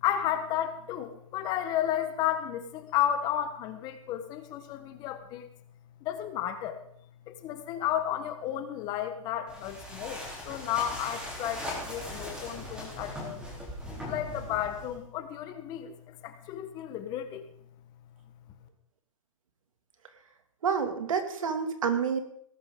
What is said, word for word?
I had that too, but I realized that missing out on one hundred percent social media updates doesn't matter. It's missing out on your own life that hurts more. So now I try to create no phone zones at home, like the bathroom or during meals. It's actually feel liberating. Wow, that sounds amazing.